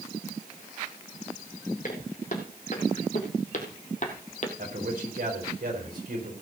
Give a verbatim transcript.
After which he gathered together his feudal